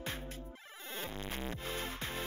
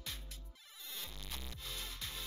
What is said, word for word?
(no speech)